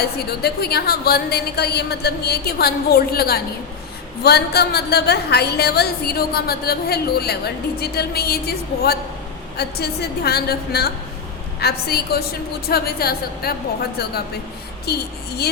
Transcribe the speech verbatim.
Zero. देखो यहाँ one देने का ये मतलब नहीं है कि वन वोल्ट लगानी है। वन का मतलब है हाई लेवल, ज़ीरो का मतलब है लो लेवल। डिजिटल में ये चीज़ बहुत अच्छे से ध्यान रखना। आपसे ये क्वेश्चन पूछा भी जा सकता है बहुत जगह पे कि ये